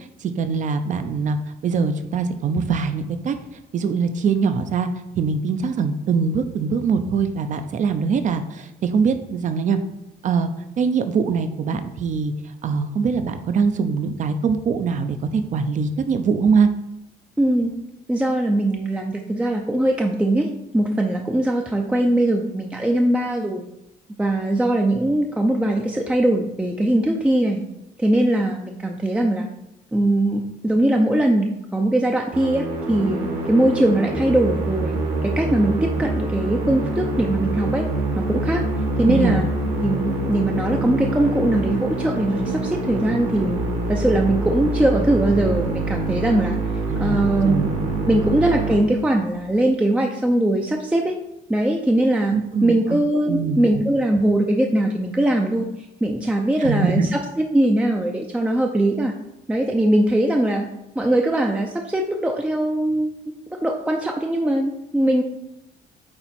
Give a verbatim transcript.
Chỉ cần là bạn, ờ, bây giờ chúng ta sẽ có một vài những cái cách, ví dụ như là chia nhỏ ra thì mình tin chắc rằng từng bước, từng bước một thôi là bạn sẽ làm được hết à. Thế không biết rằng là nha, ờ, cái nhiệm vụ này của bạn thì, ờ, không biết là bạn có đang dùng những cái công cụ nào để có thể quản lý các nhiệm vụ không ha? Ừm, do là mình làm việc thực ra là cũng hơi cảm tính ấy, một phần là cũng do thói quen bây giờ mình đã lên năm ba rồi và do là những có một vài những cái sự thay đổi về cái hình thức thi này. Thế nên là mình cảm thấy rằng là, ừm, giống như là mỗi lần có một cái giai đoạn thi á, thì cái môi trường nó lại thay đổi rồi cái cách mà mình tiếp cận cái phương thức để mà mình học ấy, nó cũng khác. Thế nên là để để mà nói là có một cái công cụ nào để hỗ trợ để mình sắp xếp thời gian thì thật sự là mình cũng chưa có thử bao giờ. Mình cảm thấy rằng là, ờ, mình cũng rất là kém cái khoản là lên kế hoạch xong rồi sắp xếp ấy. Đấy, thế nên là mình cứ mình cứ làm hồ được cái việc nào thì mình cứ làm thôi, mình cũng chả biết là sắp xếp như thế nào để cho nó hợp lý cả. Đấy, tại vì mình thấy rằng là mọi người cứ bảo là sắp xếp mức độ theo mức độ quan trọng, thế nhưng mà mình